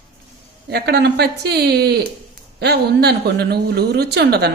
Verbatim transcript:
ఎక్కడన్నా పచ్చి ఉందనుకోండి నువ్వులు రుచి ఉండదు.